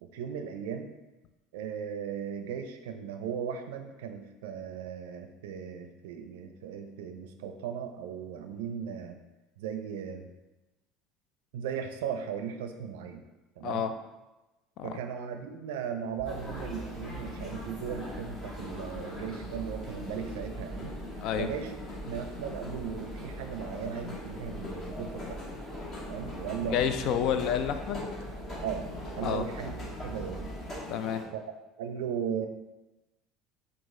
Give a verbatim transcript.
وفي يوم من الايام آه، جيش كان هو واحمد كان في في في في في مستوطنه او عاملين آه، زي زي حصار حوالين حصن معين. تمام. اه. اه. فكانوا قاعدين مع بعض هم الاثنين مش عارف ايه دول بتاعت الجيش ده اللي هو كان الملك ساعتها يعني. ايوه. فجيش ناس قالوا له في حاجه معينه عايز تفهمها. تمام. وقال له جيش هو اللي قال لاحمد. اه قال له في اه. حاجه واحده بس. تمام. فقال له